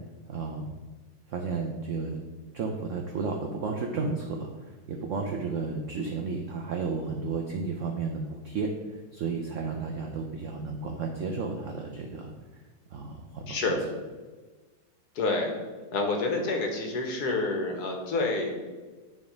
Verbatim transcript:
啊，发现这个政府它主导的不光是政策，也不光是这个执行力，它还有很多经济方面的补贴，所以才让大家都比较能广泛接受它的这个啊环保政策。是。对，呃，我觉得这个其实是呃最